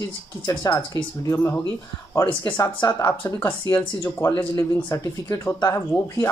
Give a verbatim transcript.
चीज़ की चर्चा आज के इस वीडियो में होगी। और इसके साथ साथ आप सभी का सी एल सी जो कॉलेज लिविंग सर्टिफिकेट होता है वो भी